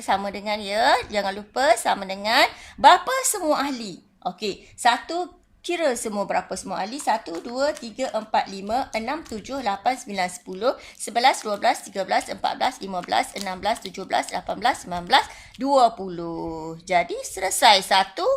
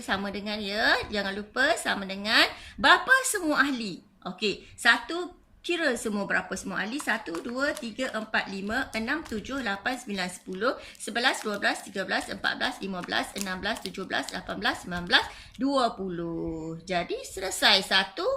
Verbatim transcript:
sama dengan ya. Jangan lupa sama dengan berapa semua ahli. Okey, satu kira semua berapa semua ahli. satu, dua, tiga, empat, lima, enam, tujuh, lapan, sembilan, sepuluh, sebelas, dua belas, tiga belas, empat belas, lima belas, enam belas, tujuh belas, lapan belas, sembilan belas, dua puluh. Jadi selesai satu